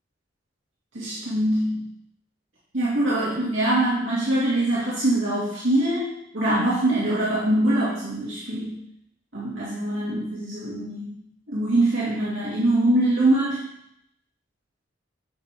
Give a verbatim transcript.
Das stimmt. Ja gut, aber hm, ja, man manche Leute lesen ja trotzdem sau viel oder am Wochenende oder auch im Urlaub zum Beispiel. Ähm, also, wenn man dann irgendwie so irgendwie irgendwo hinfährt und dann da eh nur rumlungert.